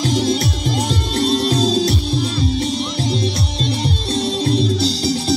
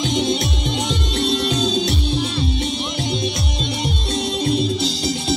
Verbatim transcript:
(no speech)